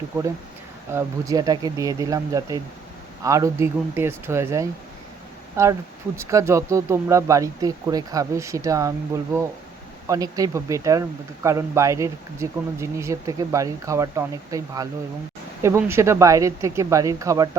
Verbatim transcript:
একটু করে ভুজিয়াটাকে দিয়ে দিলাম যাতে আরও দ্বিগুণ টেস্ট হয়ে যায়। আর ফুচকা যত তোমরা বাড়িতে করে খাবে সেটা আমি বলবো অনেকটাই বেটার, কারণ বাইরের যে কোনো জিনিসের থেকে বাড়ির খাবারটা অনেকটাই ভালো এবং এবং সেটা বাইরের থেকে বাড়ির খাবারটা